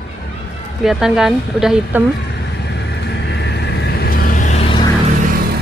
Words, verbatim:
Kelihatan kan, udah hitam.